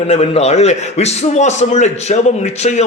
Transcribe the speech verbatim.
என்னவென்றால் விசுவாசமுள்ள ஜெபம் நிச்சயம்